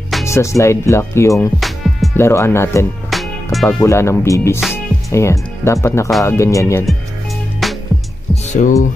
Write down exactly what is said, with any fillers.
sa slide lock yung laruan natin kapag wala ng bibis. Ayan, dapat nakaganyan yan. So